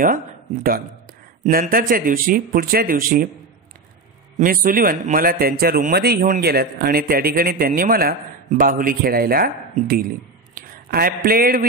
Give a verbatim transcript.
Done. नंतरच्या दिवशी पुढच्या दिवशी मिस सुलिवन मला त्यांच्या रूममध्ये घेऊन गेल्यात आणि त्या ठिकाणी त्यांनी मला बाहुली खेळायला दिली. I played